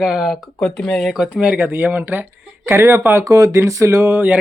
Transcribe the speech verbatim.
కొత్తిమీర కొత్తిమీర కదా ఏమంటారా కరివేపాకు దినుసులు